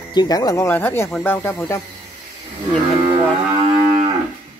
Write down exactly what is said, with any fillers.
Chân cẳng là ngon lành hết nha, mình bao trăm phần trăm. Nhìn hình bò thôi.